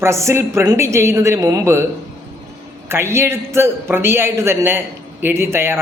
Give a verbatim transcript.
പ്രസ്സിൽ print ചെയ്യുന്നതിന് മുമ്പ് കയ്യെഴുത്ത് പ്രതിയായിട്ട് തന്നെ എഴുതി തയ്യാറാക്കി